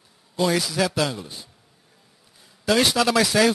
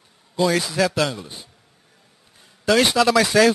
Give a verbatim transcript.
com esses retângulos. Então, isso nada mais serve